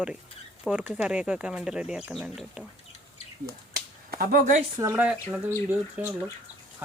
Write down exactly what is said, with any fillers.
Sorry pork കറിയൊക്കെ വെക്കാൻ വേണ്ടി റെഡിയാക്കുന്നുണ്ട് കേട്ടോ. അപ്പോൾ ഗൈസ് നമ്മുടെ ഇന്നത്തെ വീഡിയോ ഇത്രയേ ഉള്ളൂ.